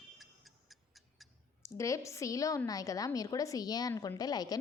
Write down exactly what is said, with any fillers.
grapes సిలో ఉన్నాయి కదా, మీరు కూడా సిఏ అనుకుంటే లైక్